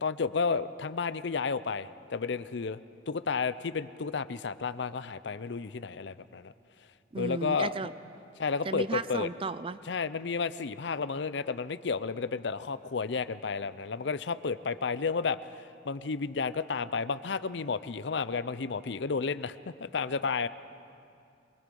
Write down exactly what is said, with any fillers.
ตอนจบก็ทั้งบ้านนี้ก็ย้ายออกไปแต่ประเด็นคือตุ๊กตาที่เป็นตุ๊กตาปีศาจร่างบ้านก็หายไปไม่รู้อยู่ที่ไหนอะไรแบบนั้นเออแล้วก็ใช่แล้วก็เปิดเปิดเปิดต่อปะใช่มันมีมาสี่ภาคแล้วบางเรื่องนี้แต่มันไม่เกี่ยวกันเลยมันจะเป็นแต่ละครอบครัวแยกกันไปแบบนั้นแล้วมันก็จะชอบเปิดไปไปเรื่องว่าแบบบางทีวิญญาณก็ตามไปบางภาคก็มีหมอผีเข้ามาเหมือนกันบางทีหมอผีก็โดนเล่นนะตามสไตล์